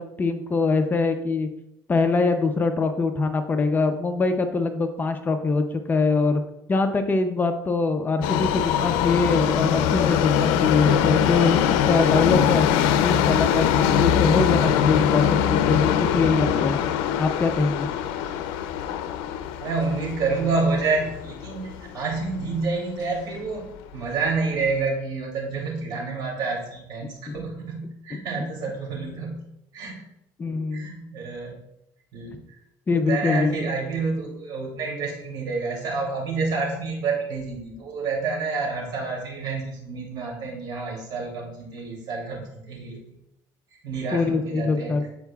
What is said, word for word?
Team को ऐसा है कि पहला या दूसरा ट्रॉफी उठाना पड़ेगा। मुंबई का तो लगभग पांच ट्रॉफी हो चुका है, और जहाँ तक है इस बात तो आरसीबी को जितना चाहिए और अच्छे से जीतना चाहिए। तो जो उनका डायलॉग है टीम का लगा कि ये तो हो जाना चाहिए इम्पोर्टेंट, तो मुझे तो यही लगता है। आप क्या कहेंगे? मैं उम्मीद करूंगा हो जाए, लेकिन आरसीबी जीत जाएगी तो यार फिर वो मजा नहीं रहेगा कि मतलब जो चिढ़ाने में आता है आरसीबी फैंस को। मैं तो सच बोलूं तो हम्म, अ, ल- जी होता है ना बिल्कुल यार, फिर बिल्कुल। आईपीएल में तो उतना इंटरेस्टिंग नहीं रहेगा ऐसा। अब अभी जैसा आरसीबी एक बार भी नहीं जीती तो वो रहता है ना यार, हर साल आरसीबी फैंस उस उम्मीद में आते हैं कि हाँ इस साल कब जीतेगी, इस साल कब जीतेगी। निराश पूरी होके उम्मीदों जाते के हैं। साथ।